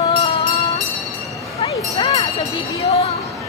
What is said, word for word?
Paisa sa video.